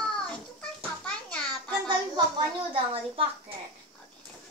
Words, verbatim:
Oh, itu kan papanya. Papa kan tapi papanya udah nggak dipakai.